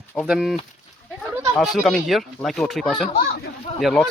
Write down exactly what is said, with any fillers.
of them are still coming here, like two or three percent. There are lots